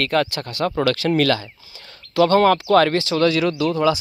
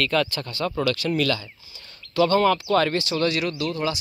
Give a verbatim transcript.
का अच्छा खासा प्रोडक्शन मिला है। तो अब हम आपको आर वी एस चौदह जीरो दो थोड़ा